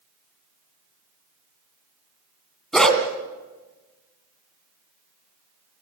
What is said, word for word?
(no speech)